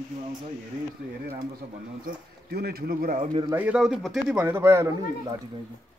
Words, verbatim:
त्यो आउँछ हेरे यस्तो हेरे राम्रो छ भन्नुहुन्छ त्यो नै ठुलो कुरा हो मेरो लागि यताउति त्यति भने त भइहाल्यो नि लाठी गएको